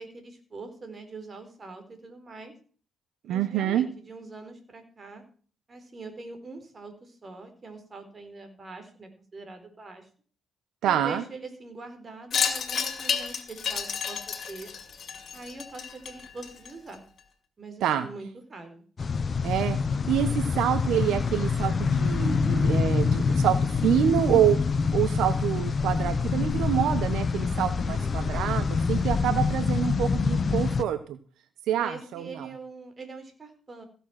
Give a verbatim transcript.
aquele esforço, né, de usar o salto e tudo mais, mas Uhum. realmente de uns anos pra cá, assim, eu tenho um salto só, que é um salto ainda baixo, né, considerado baixo, e eu deixo Tá. ele, assim, guardado pra alguma ocasião especial que possa ter, aí eu faço aquele esforço de usar, mas, assim, Tá. muito raro. É. E esse salto, ele é aquele salto de de, eh, de salto fino ou ou salto quadrado? Porque também virou moda, né, aquele salto mais quadrado, assim, que acaba trazendo um pouco de conforto. Você acha Esse ou ele é não? um ele é um Scarpa.